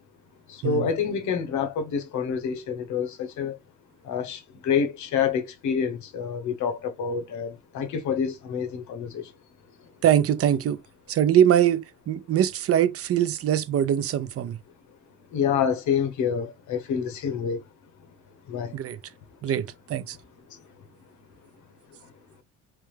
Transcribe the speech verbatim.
So I think we can wrap up this conversation. It was such a, uh sh- great shared experience uh, we talked about, and thank you for this amazing conversation. Thank you, thank you. Suddenly, my m- missed flight feels less burdensome for me. Yeah, same here. I feel the same way. Bye. Great, great. Thanks.